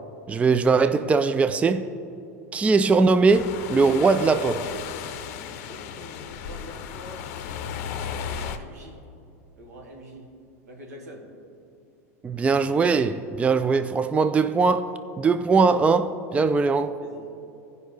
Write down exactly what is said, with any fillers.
Je vais, je vais arrêter de tergiverser. Qui est surnommé le roi de la pop? Le grand M J. Michael Jackson. Bien joué, bien joué. Franchement, deux points, deux points à un. Bien joué, Léon.